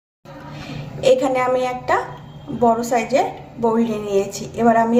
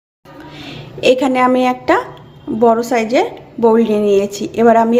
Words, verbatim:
এখানে আমি একটা বড় সাইজের বোল নিয়ে নিয়েছি। এবার আমি